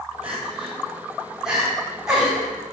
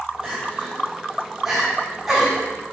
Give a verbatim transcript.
(no speech)